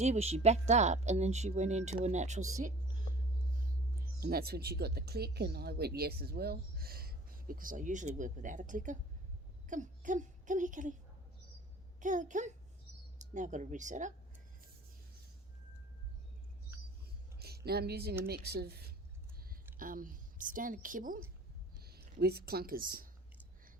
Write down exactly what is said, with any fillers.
did was she backed up and then she went into a natural sit, and that's when she got the click, and I went yes as well, because I usually work without a clicker. Come, come, come here, Kelly. Kelly, come. Now I've got to reset her. Now I'm using a mix of um, standard kibble with clunkers.